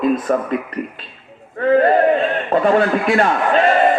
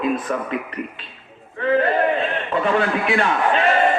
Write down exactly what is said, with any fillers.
ইনসাফ ভিত্তিক। কথা বলেন ঠিক কিনা?